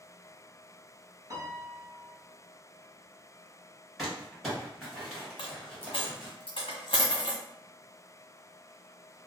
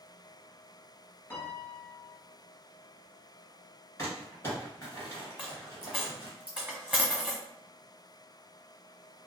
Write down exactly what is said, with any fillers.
(no speech)